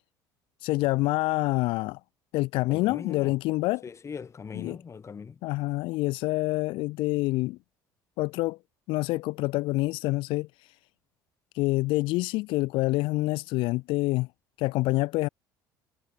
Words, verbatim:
Se llama El El Camino de camino. Breaking Bad. Sí, sí, el camino, Y, el camino. ajá, y esa es del otro, no sé, coprotagonista, no sé, que es de Jeezy, que el cual es un estudiante que acompaña pues.